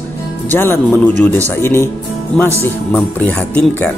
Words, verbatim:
Jalan menuju desa ini masih memprihatinkan.